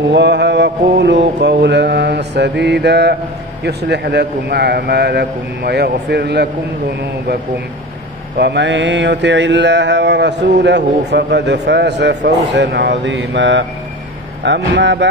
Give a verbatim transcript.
الله وقولوا قولا سديدا يصلح لكم أعمالكم ويغفر لكم ذنوبكم ومن يطع الله ورسوله فقد فاز فوزا عظيما أما بعد